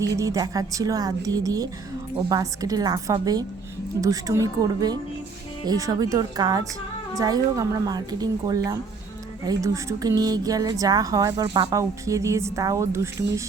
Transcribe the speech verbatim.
দিয়ে দিয়ে দেখাচ্ছিল, হাত দিয়ে দিয়ে ও বাস্কেটে লাফাবে, দুষ্টুমি করবে, এইসবই তোর কাজ। যাই হোক, আমরা মার্কেটিং করলাম। এই দুষ্টুকে নিয়ে গেলে যা হয়, পর পাপা উঠিয়ে দিয়েছে, তাও দুষ্টুমি